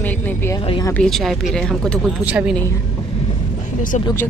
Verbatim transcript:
Milk नहीं पिया और यहाँ पे चाय पी रहे हैं। हमको तो कोई पूछा भी नहीं है। तो सब लोग